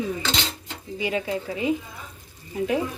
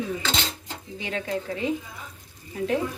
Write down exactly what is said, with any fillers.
బీరకాయ కర్రీ అంటే